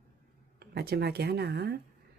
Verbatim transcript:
마지막에 하나